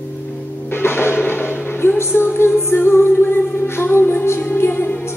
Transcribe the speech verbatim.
You're so consumed with how much you get.